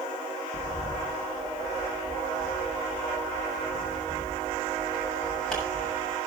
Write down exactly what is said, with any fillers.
(no speech)